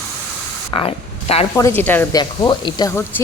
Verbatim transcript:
আর তারপরে যেটা দেখো, এটা হচ্ছে